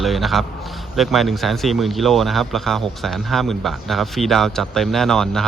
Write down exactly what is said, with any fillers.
เลยนะครับเลขไมล์ หนึ่งแสนสี่หมื่น กิโลนะครับราคา หกแสนห้าหมื่น บาทนะครับฟรีดาวจัดเต็มแน่นอนนะครับ